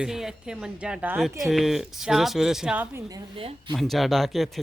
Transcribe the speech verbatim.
ਇੱਥੇ ਮੰਜਾ ਢਾ ਕੇ ਇੱਥੇ ਸਵੇਰੇ ਸਵੇਰੇ ਚਾਹ ਪੀਂਦੇ ਹੁੰਦੇ ਆ ਮੰਜਾ ਢਾ ਕੇ ਇੱਥੇ